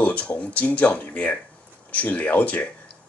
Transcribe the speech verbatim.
从经教里面去了解